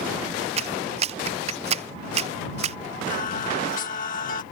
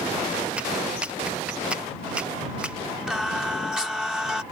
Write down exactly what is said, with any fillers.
(no speech)